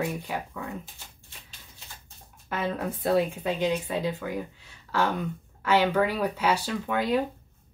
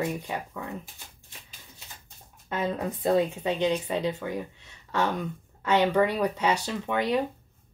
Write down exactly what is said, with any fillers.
for you, Capricorn. I'm, I'm silly because I get excited for you. Um, I am burning with passion for you.